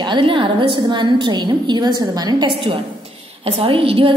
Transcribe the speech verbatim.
അതിൽ അറുപത് ശതമാനം ട്രെയിനും ഇരുപത് ശതമാനം ടെസ്റ്റുമാണ്. സോറി ഇരുപത്